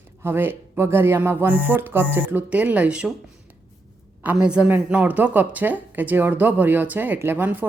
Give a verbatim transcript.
હવે વઘારિયામાં one fourth cup જેટલું તેલ લઈશું. આ મેઝરમેન્ટનો અડધો કપ છે કે જે અડધો ભર્યો છે એટલે વન ફોર્થ